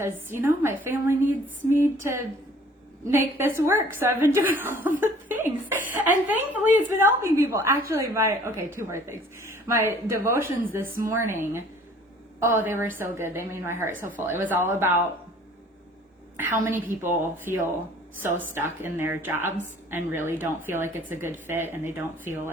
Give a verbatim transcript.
Because, you know, my family needs me to make this work, so I've been doing all the things, and thankfully it's been helping people. Actually, my, okay, two more things. My devotions this morning, oh, they were so good. They made my heart so full. It was all about how many people feel so stuck in their jobs and really don't feel like it's a good fit, and they don't feel like